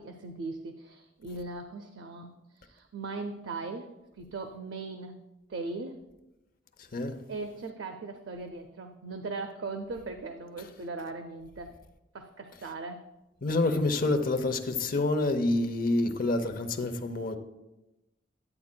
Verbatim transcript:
a sentirsi il, come si chiama? Mind Tile, scritto Main Tale, Sì. e cercarti la storia dietro. Non te la racconto perché non voglio spoilerare niente, fa scassare. Mi sembra che mi sono letto la trascrizione di quell'altra canzone famosa.